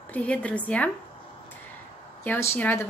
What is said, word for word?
Привет, друзья! Я очень рада